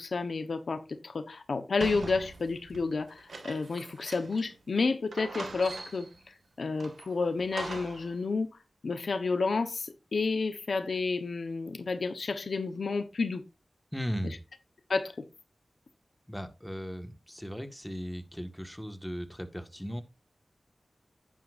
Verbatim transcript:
ça, mais il va falloir peut-être... Alors, pas le yoga, je ne suis pas du tout yoga. Euh, bon, il faut que ça bouge, mais peut-être il va falloir que, euh, pour ménager mon genou, me faire violence et faire des... On va dire, chercher des mouvements plus doux. Hmm. Je ne sais pas trop. Bah, euh, c'est vrai que c'est quelque chose de très pertinent.